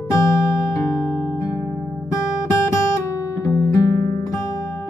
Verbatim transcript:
(no speech)